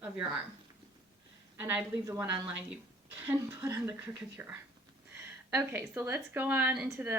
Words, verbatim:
of your arm. And I believe the one online you can put on the crook of your arm. Okay, so let's go on into the